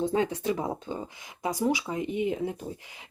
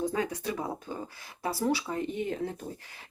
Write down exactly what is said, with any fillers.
ви знаєте, стрибала б та смужка і не той.